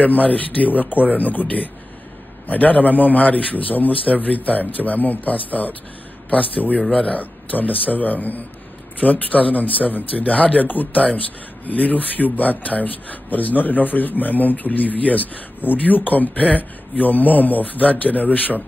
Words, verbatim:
Marriage day, we quarrel no good day. My dad and my mom had issues almost every time till my mom passed out, passed away rather, twenty seventeen. They had their good times, little few bad times, but it's not enough for my mom to live. Yes. Would you compare your mom of that generation